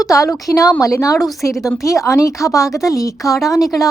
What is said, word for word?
ತಾಲೂಕಿನ ಮಲೆನಾಡು ಸೇರಿದಂತೆ ಅನೇಕ ಭಾಗದಲ್ಲಿ ಕಾಡಾನೆಗಳ